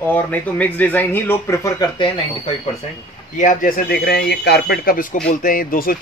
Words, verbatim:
और नहीं तो मिक्स डिजाइन ही लोग प्रेफर करते हैं नाइन्टी फाइव परसेंट। ये आप जैसे देख रहे हैं ये कारपेट कप इसको बोलते हैं, ये दो सौ